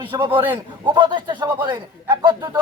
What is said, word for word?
সভা বলেন, উপদেষ্টা সভা বলেন, একত্রিত